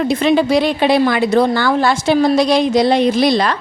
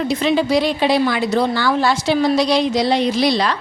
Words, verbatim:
Different ಬೇರೆ ಕಡೆ ಮಾಡಿದ್ರು. ನಾವು ಲಾಸ್ಟ್ ಟೈಮ್ ಬಂದಾಗ ಇದೆಲ್ಲ ಇರಲಿಲ್ಲ.